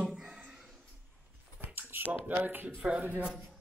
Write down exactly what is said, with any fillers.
Så jeg er ikke helt færdig her.